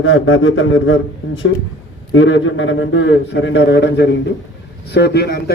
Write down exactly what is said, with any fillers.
బాధ్యతలు నిర్వహించి ఈరోజు మన ముందు సరెండర్ అవ్వడం జరిగింది. సో దీని అంతా